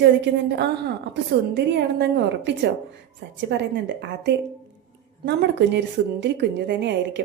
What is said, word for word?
ചോദിക്കുന്നുണ്ട്. ആഹാ, അപ്പോൾ സുന്ദരിയാണെന്ന് അങ്ങ് ഉറപ്പിച്ചോ? സച്ചി പറയുന്നുണ്ട്, അതെ, നമ്മുടെ കുഞ്ഞൊരു സുന്ദരി കുഞ്ഞു തന്നെ ആയിരിക്കും.